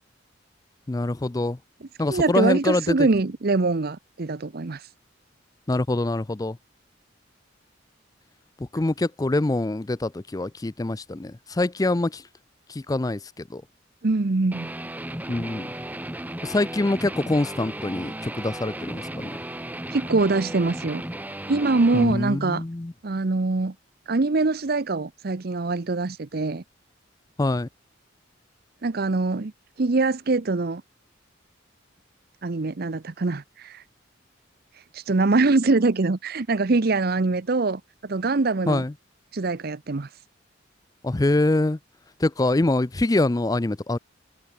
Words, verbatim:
なるほど。なんかそこら辺好きになって割とから出てき、すぐにレモンが出たと思います。なるほど、なるほど。僕も結構レモン出た時は聞いてましたね。最近あんま聞聞かないですけど。うんうん。うん。最近も結構コンスタントに曲出されてるんですかね。結構出してますよ。今うーもなんか、ん。あの、アニメの主題歌を最近は割と出してて、はい。なんかあの、フィギュアスケートのアニメ、なんだったかな。ちょっと名前忘れたけど、なんかフィギュアのアニメと、あとガンダムのはい。主題歌やってます。あ、へえ。てか、今、フィギュアのアニメとかある。